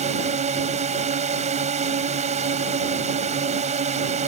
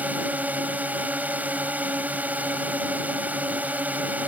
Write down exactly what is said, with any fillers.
(no speech)